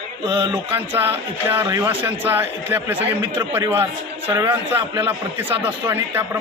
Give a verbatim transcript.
लोकांचा, इथल्या रहिवाशांचा, इथले आपले सगळे मित्रपरिवार सर्वांचा आपल्याला प्रतिसाद असतो आणि त्याप्रमाणे